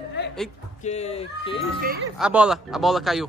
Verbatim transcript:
Ei, que, que isso? Que isso? A bola, a bola caiu.